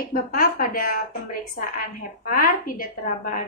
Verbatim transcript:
Bapak pada pemeriksaan Hepar tidak teraba